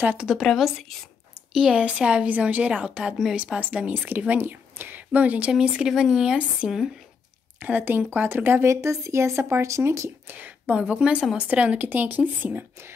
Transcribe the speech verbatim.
mostrar tudo pra vocês. E essa é a visão geral, tá? Do meu espaço, da minha escrivaninha. Bom, gente, a minha escrivaninha é assim. Ela tem quatro gavetas e essa portinha aqui. Bom, eu vou começar mostrando o que tem aqui em cima.